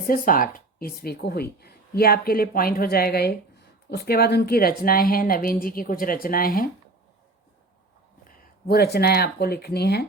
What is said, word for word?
से साठ ईस्वी को हुई। ये आपके लिए पॉइंट हो जाएगा ये। उसके बाद उनकी रचनाएं हैं, नवीन जी की कुछ रचनाएं हैं, वो रचनाएं आपको लिखनी है।